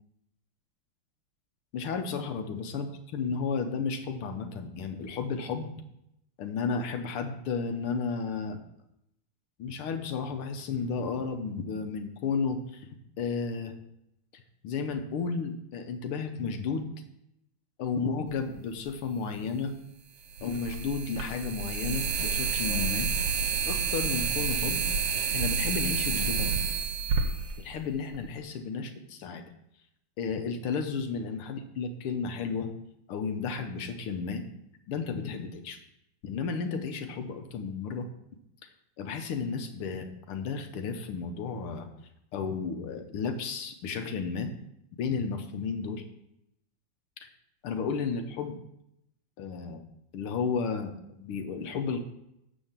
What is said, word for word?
مش عارف بصراحة برضه، بس أنا بشوف إن هو ده مش حب عامة. يعني الحب الحب إن أنا أحب حد، إن أنا مش عارف بصراحة، بحس إن ده أقرب من كونه آه زي ما نقول آه انتباهك مشدود، أو معجب بصفة معينة، أو مشدود لحاجة معينة بشكل ما، أكتر من كونه حب. إحنا بنحب نعيش الدوبامين، بنحب إن إحنا نحس بنشوة السعادة، آه، التلذذ من ان حد يقول لك كلمه حلوه او يمدحك بشكل ما. ده انت بتحب تعيشه. انما ان انت تعيش الحب اكتر من مره، بحس ان الناس ب... عندها اختلاف في الموضوع، آه، او آه، لبس بشكل ما بين المفهومين دول. انا بقول ان الحب آه، اللي هو بي... الحب